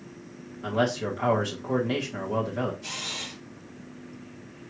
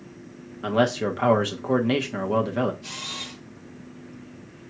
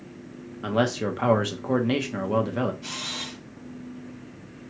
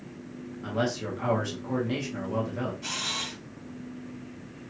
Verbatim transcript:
Unless your powers of coordination are well developed.